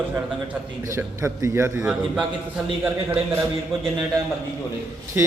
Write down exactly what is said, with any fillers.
ਛੱਡ ਦਾਂਗੇ ਅਠੱਤੀ ਹਜ਼ਾਰ। ਅੱਛਾ ਅਠੱਤੀ ਹਜ਼ਾਰ ਦੀ ਦੇ ਦੋਗੇ। ਬਾਕੀ ਤਸੱਲੀ ਕਰਕੇ ਖੜੇ ਮੇਰਾ ਵੀਰ ਕੋ ਜਿੰਨੇ ਟਾਈਮ ਮਰਜ਼ੀ ਚੋਲੇ।